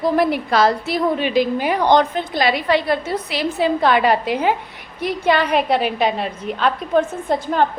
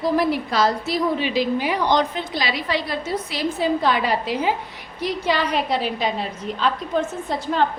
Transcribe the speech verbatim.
को मैं निकालती हूँ रीडिंग में और फिर क्लैरिफाई करती हूँ। सेम सेम कार्ड आते हैं कि क्या है करंट एनर्जी। आपके पर्सन सच में आपको